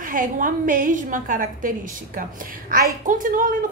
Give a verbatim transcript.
carregam a mesma característica. Aí, continua lendo